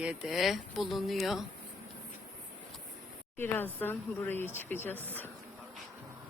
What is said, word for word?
de bulunuyor. Birazdan buraya çıkacağız.